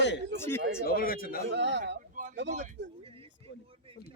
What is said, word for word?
లోపలికి వచ్చిందా